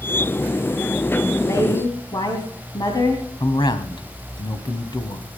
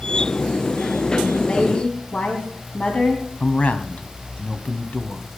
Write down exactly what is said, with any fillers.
Lady, wife, mother. I'm round and open the door.